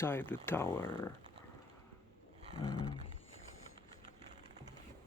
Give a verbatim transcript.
Tide Tower. Uh,